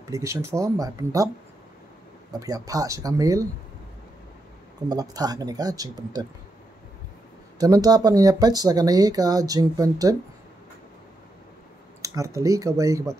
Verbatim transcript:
application form ba pendap ba pihak pak sekamil ko malap tha kan ka jing pentep tementa pan nya page sakani ka jing pentep artali ka wai ka